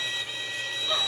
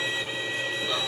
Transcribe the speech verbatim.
(no speech)